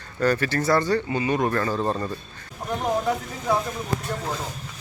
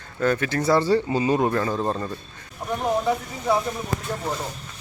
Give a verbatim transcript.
Fitting charge മുന്നൂറ് രൂപയാണ് അവർ പറഞ്ഞത്. അപ്പോൾ നമ്മൾ ഹോണ്ട സിറ്റിംഗ് ചാർജ് നമ്മൾ പൊട്ടിക്കാൻ പോകട്ടോ.